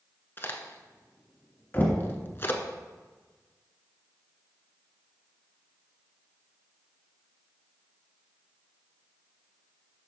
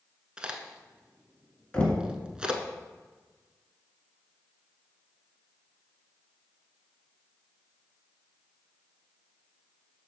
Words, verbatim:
(no speech)